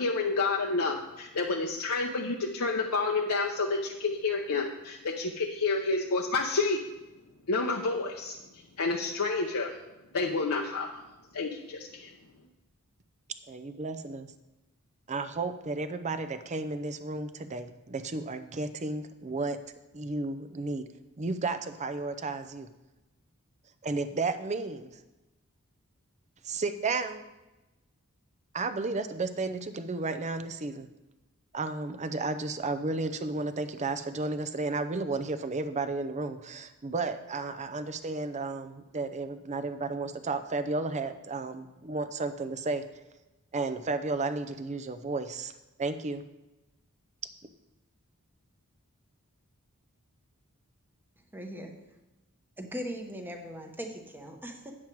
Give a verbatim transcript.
hearing God enough that when it's time for you to turn the volume down so that you can hear him, that you can hear his voice. My sheep know my voice, and a stranger they will not follow. Thank you, Just Kim. And you blessing us. I hope that everybody that came in this room today, that you are getting what you need. You've got to prioritize you. And if that means sit down, I believe that's the best thing that you can do right now in this season. Um, I, I just, I really and truly want to thank you guys for joining us today, and I really want to hear from everybody in the room. But uh, I understand um, that every, not everybody wants to talk. Fabiola had um, wants something to say, and Fabiola, I need you to use your voice. Thank you. Right here. Good evening, everyone. Thank you, Kim.